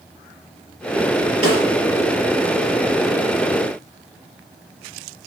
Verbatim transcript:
(no speech)